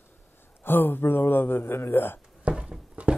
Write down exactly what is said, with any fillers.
Oh, blah, blah, blah, blah, blah.